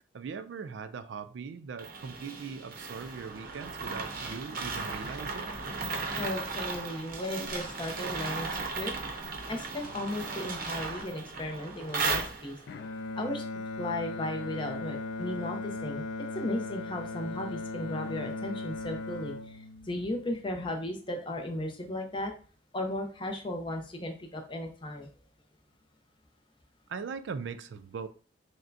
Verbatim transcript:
Have you ever had a hobby that completely absorbed your weekends without you even realizing? Oh, totally. When I first started learning to cook, I spent almost the entire weekend experimenting with recipes. Hours would fly by without no- me noticing. It's amazing how some hobbies can grab your attention so fully. Do you prefer hobbies that are immersive like that, or more casual ones you can pick up anytime? I like a mix of both.